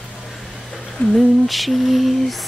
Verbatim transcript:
moon cheese.